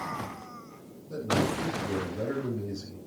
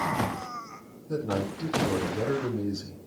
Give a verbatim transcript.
That night, he tore better than easy.